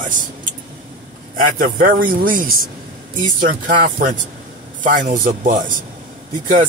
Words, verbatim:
At the very least, Eastern Conference Finals a buzz. Because